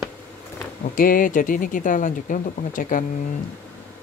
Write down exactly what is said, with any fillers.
Oke, jadi ini kita lanjutkan untuk pengecekan